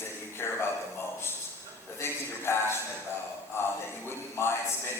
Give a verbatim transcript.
that you care about the most, the things that you're passionate about, um, that you wouldn't mind spending